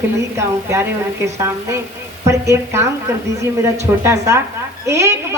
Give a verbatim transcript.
लिखा हूँ प्यारे उनके सामने, पर एक काम कर दीजिए मेरा छोटा सा एक